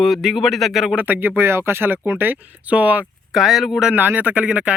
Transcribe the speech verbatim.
దిగుబడి దగ్గర కూడా తగ్గిపోయే అవకాశాలు ఎక్కువ ఉంటాయి. సో కాయలు కూడా నాణ్యత కలిగిన కాయ